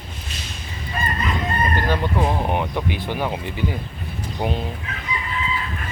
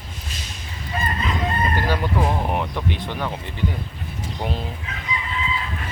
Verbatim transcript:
Tingnan mo to, oh. Oh, ito piso na kung bibili. Kung